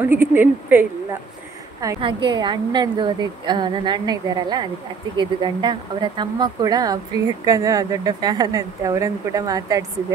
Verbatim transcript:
ಅವನಿಗೆ ನೆನಪೇ ಇಲ್ಲ. ಹಾಗೆ ಅಣ್ಣಂದು ಅದೇ ನನ್ನ ಅಣ್ಣ ಇದ್ದಾರಲ್ಲ, ಅದಕ್ಕೆ ಅತ್ತಿಗೆದು ಗಂಡ, ಅವರ ತಮ್ಮ ಕೂಡ ಪ್ರಿಯಕ್ಕನ ದೊಡ್ಡ ಫ್ಯಾನ್ ಅಂತೆ. ಅವರನ್ನು ಕೂಡ ಮಾತಾಡಿಸಿದೆ.